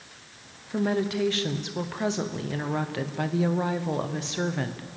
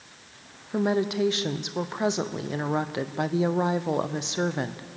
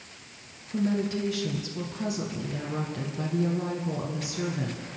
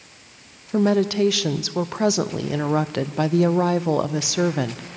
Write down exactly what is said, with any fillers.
Her meditations were presently interrupted by the arrival of a servant,